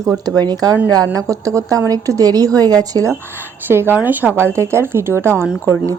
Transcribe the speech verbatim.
করতে পারিনি, কারণ রান্না করতে করতে আমার একটু দেরি হয়ে গেছিলো, সেই কারণে সকাল থেকে আর ভিডিওটা অন করিনি।